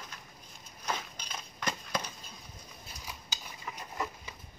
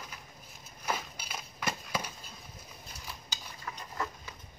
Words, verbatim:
(no speech)